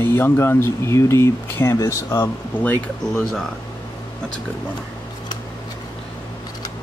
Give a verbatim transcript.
Young Guns U D canvas of Blake Lizotte. That's a good one.